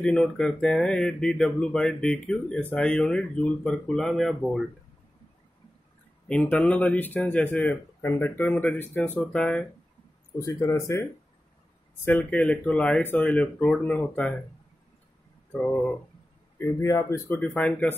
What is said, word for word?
Denote करते हैं ये D W by D Q, SI unit joule पर कूलम या वोल्ट। इंटरनल रेजिस्टेंस जैसे कंडक्टर में रेजिस्टेंस होता है उसी तरह से सेल के इलेक्ट्रोलाइट्स और इलेक्ट्रोड में होता है, तो ये भी आप इसको डिफाइन कर